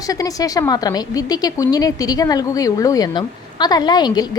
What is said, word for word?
വർഷത്തിന് ശേഷം മാത്രമേ വിദ്യയ്ക്ക് കുഞ്ഞിനെ തിരികെ നൽകുകയുള്ളൂ എന്നും അതല്ല എങ്കിൽ